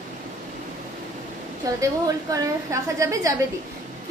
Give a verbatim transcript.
চলো দেবো, হোল্ড করে রাখা যাবে, যাবে দি।